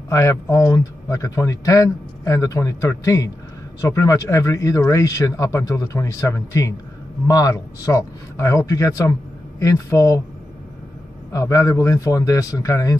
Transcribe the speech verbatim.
I have owned like a twenty ten and the twenty thirteen. So pretty much every iteration up until the twenty seventeen model. So I hope you get some info, uh, valuable info on this, and kind of